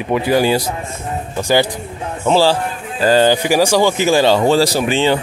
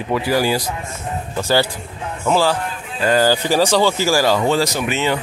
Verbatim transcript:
Ponte Galinhas, tá certo? Vamos lá, é, fica nessa rua aqui, galera, Rua da Chambrinha.